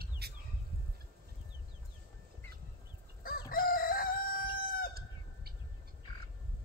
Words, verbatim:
(no speech)